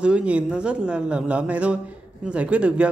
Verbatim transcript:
thứ nhìn nó rất là lởm lởm này thôi, nhưng giải quyết được việc.